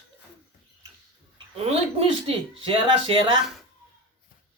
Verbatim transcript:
অনেক মিষ্টি, সেরা সেরা।